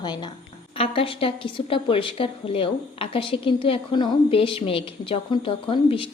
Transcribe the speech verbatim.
হয় না। আকাশটা কিছুটা পরিষ্কার হলেও আকাশে কিন্তু এখনো বেশ মেঘ, যখন তখন বৃষ্টি